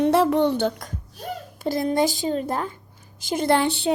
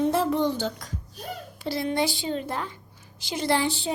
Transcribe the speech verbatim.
da bulduk. Fırında şurada. Şuradan şöyle